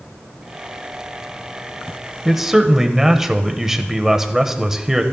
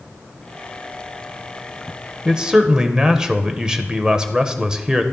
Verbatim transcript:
It's certainly natural that you should be less restless here at